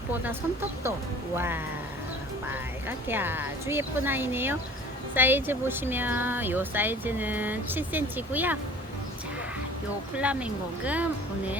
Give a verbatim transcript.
보다 손톱도 와 빨갛게 아주 예쁜 아이네요. 사이즈 보시면 요 사이즈는 칠 센티미터고요. 자, 요 플라밍고금 오늘